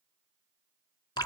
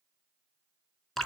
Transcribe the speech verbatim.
(no speech)